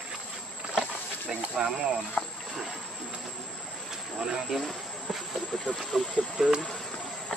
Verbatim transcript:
đánh phá mòn mòn kiếm chụp chụp chụp chơi